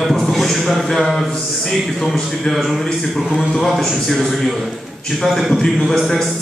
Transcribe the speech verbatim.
Я просто хочу так для всіх, і в тому числі для журналістів, прокоментувати, щоб всі розуміли. Читати потрібно весь текст